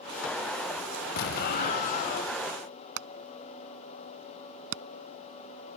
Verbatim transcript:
(no speech)